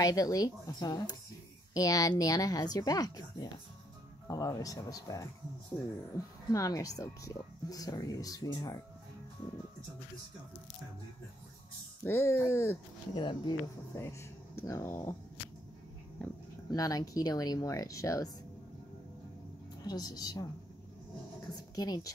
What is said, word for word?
privately, uh-huh. and Nana has your back. Yeah, I'll always have us back. Mm. Mom, you're so cute. So are you, sweetheart. Mm. Look at that beautiful face. No, I'm, I'm not on keto anymore. It shows. How does it show? Because I'm getting